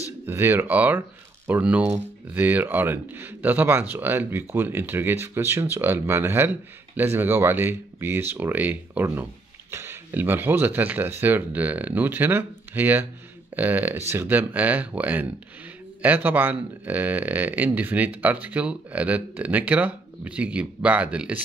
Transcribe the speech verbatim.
there are or no there aren't. ده طبعا سؤال بيكون interrogative question، سؤال بمعنى هل، لازم اجاوب عليه ب yes or a or no. الملحوظة الثالثة third note هنا هي استخدام a و an. a طبعا indefinite article أداة نكرة بتيجي بعد الاسم